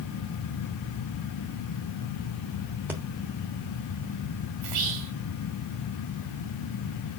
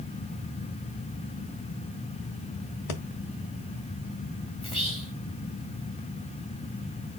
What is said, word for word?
V